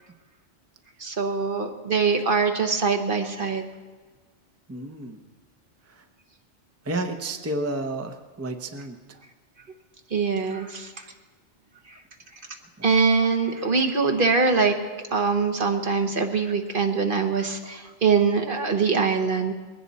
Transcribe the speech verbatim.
So they are just side by side. Mm. Yeah, it's still uh, white sand. Yes. And we go there like um sometimes every weekend when I was in uh, the island.